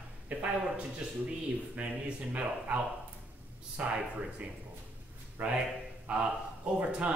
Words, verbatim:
If I were to just leave magnesium metal outside, for example, right? Uh, over time,